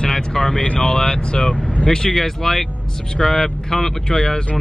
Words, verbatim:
tonight's car meet and all that. So make sure you guys like, subscribe, comment what you guys want